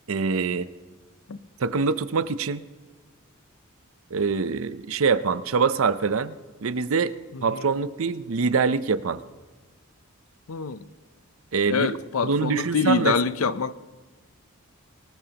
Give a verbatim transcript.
Ee, takımda tutmak için e, şey yapan, çaba sarf eden ve bizde Hı hı. patronluk değil liderlik yapan Hı. e, bir Evet, olduğunu patronluk değil düşünsen liderlik mesela. yapmak.